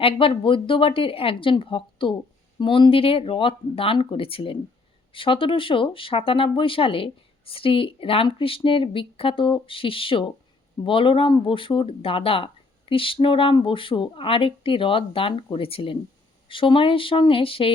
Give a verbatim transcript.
একবার বৈদ্যবাটির একজন ভক্ত মন্দিরে রথ দান করেছিলেন। সতেরোশো সাতানব্বই সালে শ্রী রামকৃষ্ণের বিখ্যাত শিষ্য বলরাম বসুর দাদা কৃষ্ণরাম বসু আর একটি রথ দান করেছিলেন। সময়ের সঙ্গে সেই